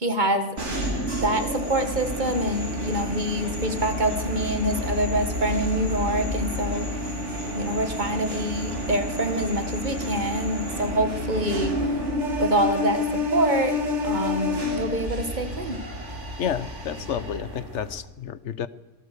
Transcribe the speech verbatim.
he has that support system, and you know, he's reached back out to me and his other best friend in New York, and so you know, we're trying to be there for him as much as we can. So hopefully, with all of that support, um, he'll be able to stay clean. Yeah, that's lovely. I think that's you're you're definitely